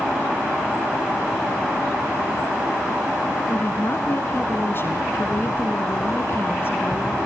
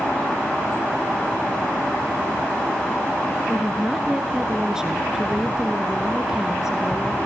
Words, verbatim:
I did not make head mention to read the Moroni accounts of all